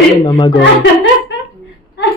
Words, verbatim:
Mama go.